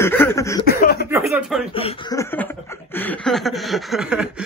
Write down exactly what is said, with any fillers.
别再穿一个。